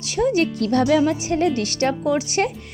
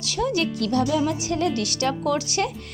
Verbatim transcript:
যে কিভাবে আমার ছেলে ডিস্টার্ব করছে।